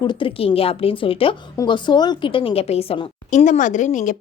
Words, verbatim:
கொடுத்துருக்கீங்க அப்படின்னு சொல்லிட்டு உங்கள் சோல் கிட்ட நீங்கள் பேசணும். இந்த மாதிரி நீங்கள்